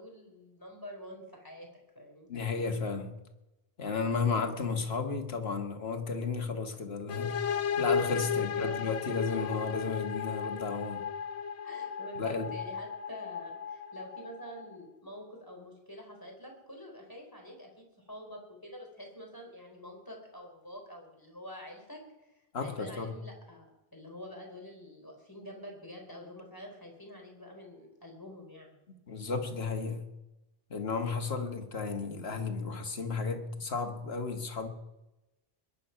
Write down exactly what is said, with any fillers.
نمبر وان في حياتك، فاهمني؟ دي حقيقة فعلا. يعني أنا مهما قعدت مع أصحابي طبعا ماما تكلمني خلاص كده ال- القعدة خلصت لغاية دلوقتي، لازم اه لازم أرد على ماما. بالظبط، لا. يعني حتى لو في مثلا موقف او مشكله حصلت لك، كله بيبقى خايف عليك، اكيد صحابك وكده، بس تحس مثلا يعني مامتك او باباك او اللي هو عيلتك أكتر هيبان عليهم، طبعا. لا اللي هو بقى دول اللي واقفين جنبك بجد، او اللي هم فعلا خايفين عليك بقى من قلبهم يعني. بالظبط دي حقيقة. لأن هو حصل أنت يعني الأهل بيبقوا حاسين بحاجات صعب أوي الصحاب